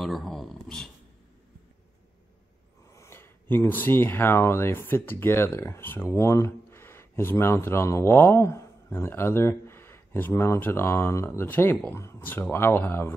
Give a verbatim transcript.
motorhomes. You can see how they fit together. So one is mounted on the wall and the other is mounted on the table. So I will have